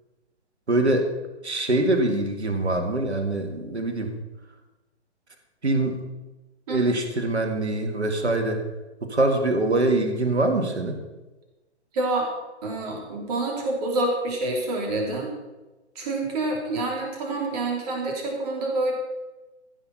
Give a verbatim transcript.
Böyle şeyle bir ilgin var mı? Yani ne bileyim film Hı hı. eleştirmenliği vesaire bu tarz bir olaya ilgin var mı senin? Ya, ııı, bana çok uzak bir şey söyledin. Çünkü, yani, tamam, yani, kendi çapımda böyle